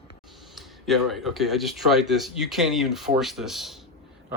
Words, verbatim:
Yeah, right. Okay, I just tried this. You can't even force this.